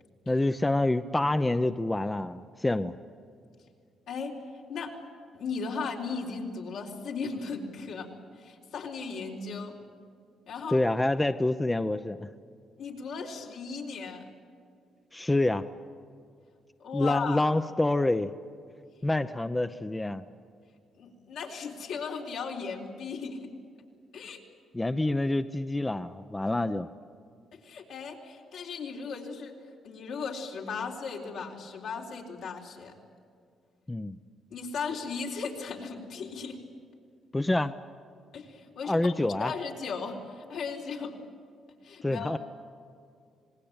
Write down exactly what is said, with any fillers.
那就相当于八年就读完了，羡慕。哎，那你的话，你已经读了四年本科，三年研究，然后对呀，还要再读四年博士。你读了十一年，是呀，long 哇！long story，漫长的时间啊。那你千万不要延毕。延毕那就 G G 了，完了就。哎，但是你如果就是你如果十八岁对吧？十八岁读大学，嗯，你三十一岁才能毕业。不是啊，二十为什么不是二九啊，十九？二十九，对啊，然后